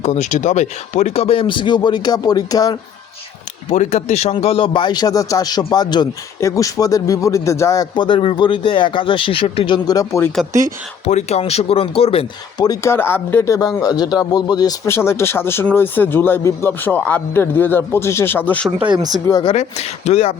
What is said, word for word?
অনুষ্ঠিত হবে। পরীক্ষা হবে এমসিকিউ পরীক্ষা। পরীক্ষার পরীক্ষার্থীর সংখ্যা হলো বাইশ হাজার চারশো পাঁচ জন। একুশ পদের বিপরীতে যা এক পদের বিপরীতে এক হাজার ছেষট্টি জন করে পরীক্ষার্থী পরীক্ষা অংশগ্রহণ করবেন। পরীক্ষার আপডেট এবং যেটা বলবো যে স্পেশাল একটা সাজেশন রয়েছে জুলাই বিপ্লব সহ আপডেট দুই হাজার পঁচিশের সাজেশনটা এমসিকিউ আকারে। যদি আপনি